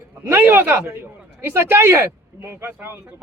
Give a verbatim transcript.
नहीं होगा, ये सच्चाई है।